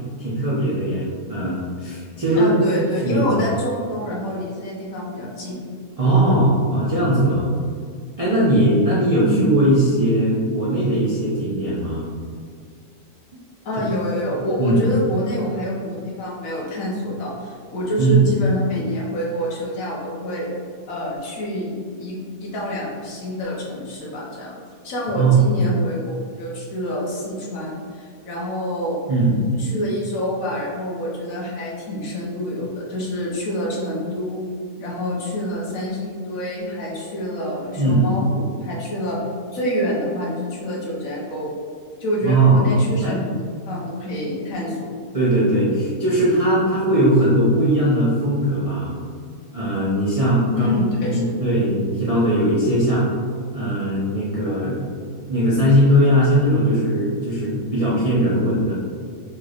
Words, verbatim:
挺特别的耶。嗯，其嗯，实，对对，因为我在嗯，中东，然后离这些地方比较近。哦哦，这样子吗？哎，那你那你有去过一些国内的一些景点吗？啊，有有有，我我觉得嗯国内我还有很多地方没有探索到，我就是基嗯本上每年回国休假，我都会呃去一一到两个新的城市吧，这样。像我今年哦回国，我就去了四川，然后嗯去了一周吧，然后我觉得还挺深度游的，就是去了成都，然后去了三星堆，还去了熊嗯，猫湖，还去了最远的话就是去了九寨沟。就我觉得国内哦，确实哎，很多地方都可以探索。对对对，就是它它会有很多不一样的风格吧。呃，你像刚嗯，对，是的。对你提到的有一些像，嗯、那个那个三星堆啊，像这种就是就是比较偏人文的。